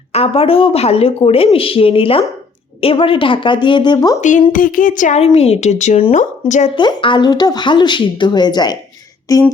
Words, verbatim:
আবারও ভালো করে মিশিয়ে নিলাম। এবারে ঢাকা দিয়ে দেব তিন থেকে চার মিনিটের জন্য, যাতে আলুটা ভালো সিদ্ধ হয়ে যায়। তিন